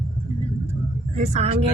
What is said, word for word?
song